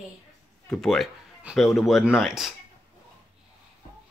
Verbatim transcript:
Good boy. Spell the word night.